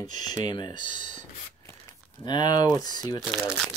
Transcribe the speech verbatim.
And Sheamus. Now let's see what the relic